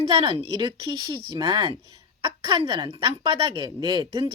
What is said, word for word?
자는 일으키시지만 악한 자는 땅바닥에 내던지